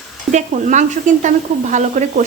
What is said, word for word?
দেখুন মাংস কিন্তু আমি খুব ভালো করে